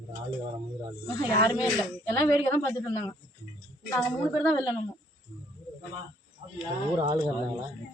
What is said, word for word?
யாருமே இல்லை, எல்லாம் வேடிக்கை தான் பார்த்துட்டு இருந்தாங்க. நாங்கள் மூணு பேர் தான் வெளில நின்னோம். ஊர் ஆளுங்க இருந்தாங்களா?